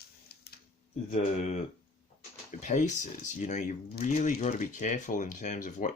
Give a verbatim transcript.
the paces, you know, you really got to be careful in terms of what